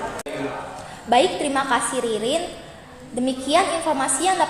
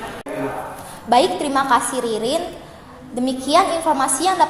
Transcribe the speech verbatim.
Baik, terima kasih Ririn. Demikian informasi yang dapat